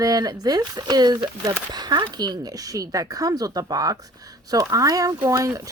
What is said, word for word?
Then this is the packing sheet that comes with the box. So I am going